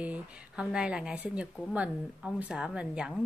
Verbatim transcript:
Hôm nay là ngày sinh nhật của mình, ông xã mình dẫn